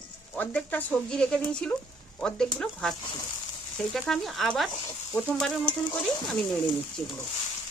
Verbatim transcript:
অর্ধেকটা সবজি রেখে দিয়েছিল, অর্ধেকগুলো ভাত ছিল, সেইটাকে আমি আবার প্রথমবারের মতন করে আমি নেড়ে নিচ্ছি এগুলো।